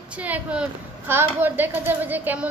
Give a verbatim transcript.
এখন খাওয়ার পর দেখা যাবে যে কেমন